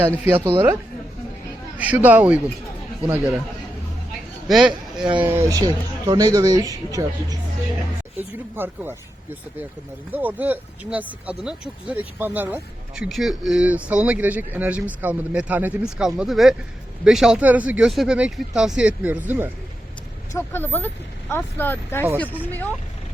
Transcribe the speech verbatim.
Yani fiyat olarak şu daha uygun buna göre. Ve e, şey Tornado V üç üç artı üç. Özgürlük Parkı var Göztepe yakınlarında. Orada jimnastik adına çok güzel ekipmanlar var. Çünkü e, salona girecek enerjimiz kalmadı, metanetimiz kalmadı ve beş altı arası Göztepe McFit tavsiye etmiyoruz değil mi? Çok kalabalık, asla ders Havasız. yapılmıyor.